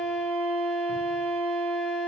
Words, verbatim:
(no speech)